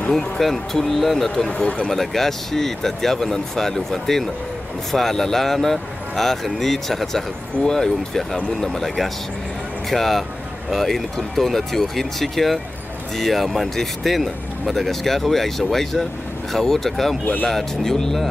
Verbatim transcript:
Nomboka ny tolona nataon'ny vahoaka malagasy hitadiavana ny fahaleovantena, ny fahalalahana ary ny tsaratsara kokoa eo amin'ny fiarahamonina malagasy. Ka enimpolo taona teorintsika dia mandrefy tena Madagasikara hoe aiza ho aiza raha ohatra ka mbola lahatry ny olona